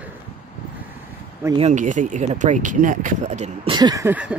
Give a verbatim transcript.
When you're younger, you think you're going to break your neck, but I didn't.